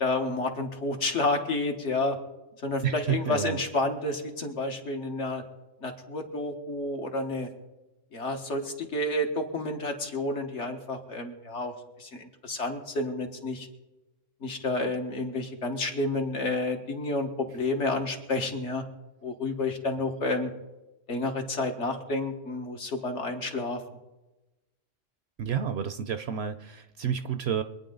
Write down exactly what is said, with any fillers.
da um Mord und Totschlag geht, ja, sondern vielleicht irgendwas Ja. Entspanntes, wie zum Beispiel 'ne Na Naturdoku oder 'ne, ja, sonstige Dokumentationen, die einfach, ähm, ja, auch so 'n bisschen interessant sind und jetzt nicht nicht da, ähm, irgendwelche ganz schlimmen, äh, Dinge und Probleme ansprechen, ja, worüber ich dann noch, ähm, längere Zeit nachdenken muss, so beim Einschlafen. Ja, aber das sind ja schon mal ziemlich gute